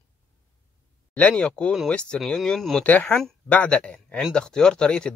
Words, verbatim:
لن يكون ويسترن يونيون متاحا بعد الآن عند اختيار طريقة